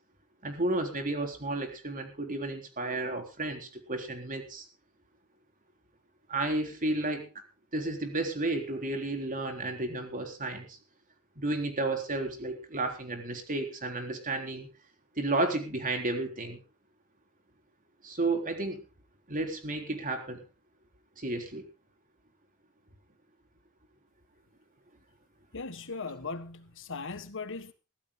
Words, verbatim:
And who knows, maybe our small experiment could even inspire our friends to question myths. I feel like this is the best way to really learn and remember science. Doing it ourselves, like laughing at mistakes and understanding the logic behind everything. So I think let's make it happen. Seriously. Yeah, sure, but science buddies